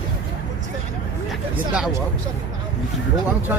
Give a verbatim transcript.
الدعوة.